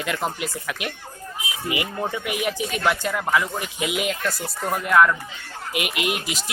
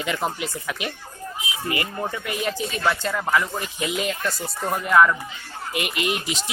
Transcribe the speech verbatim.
এদের কমপ্লেক্সে থাকে। মেন মোটিভ এই আছে কি বাচ্চারা ভালো করে খেললে একটা সুস্থ হবে, আর এই ডিস্ট্রিক্ট